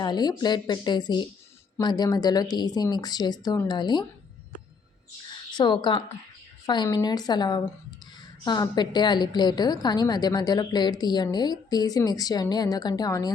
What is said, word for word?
చేయాలి. ప్లేట్ పెట్టేసి మధ్య మధ్యలో తీసి మిక్స్ చేస్తూ ఉండాలి. సో ఒక ఫైవ్ మినిట్స్ అలా పెట్టేయాలి ప్లేట్. కానీ మధ్య మధ్యలో ప్లేట్ తీయండి, తీసి మిక్స్ చేయండి, ఎందుకంటే ఆనియన్స్